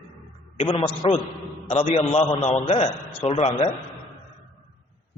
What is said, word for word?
இப்னு மஸ்ஊத் ரலியல்லாஹு அன்ஹு அவங்க சொல்றாங்க,